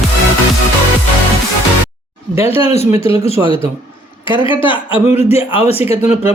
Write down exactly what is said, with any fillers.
Delta news మిత్రులకు స్వాగతం. కరకట్ట అభివృద్ధి ఆవశ్యకతను